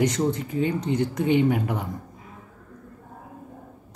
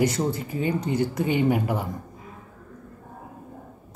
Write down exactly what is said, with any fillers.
പരിശോധിക്കുകയും തിരുത്തുകയും വേണ്ടതാണ്.